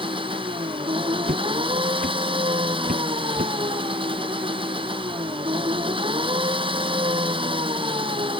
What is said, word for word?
(no speech)